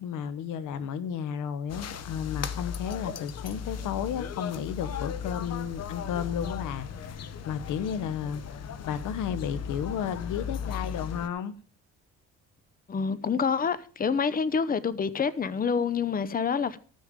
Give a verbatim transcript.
Nhưng mà bây giờ làm ở nhà rồi á, à, mà không khéo là từ sáng tới tối á, không nghỉ được bữa cơm ăn cơm luôn á bà. Mà kiểu như là bà có hay bị kiểu uh, dí deadline đồ không? Ờ, cũng có á. Kiểu mấy tháng trước thì tôi bị stress nặng luôn, nhưng mà sau đó là